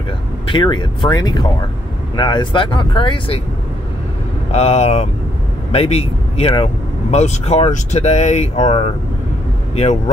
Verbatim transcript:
period, for any car. Now, is that not crazy? Um, maybe, you know, most cars today are, you know,